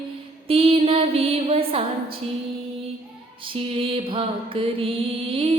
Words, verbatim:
तीन विवसांची शिळी भाकरी